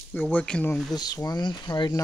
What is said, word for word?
We're working on this one right now.